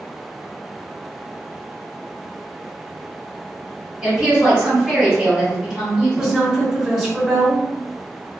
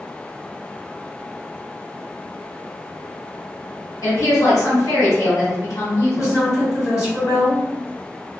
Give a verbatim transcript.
It appears like some fairy tale that has become music. Was not that the Vesper Bell?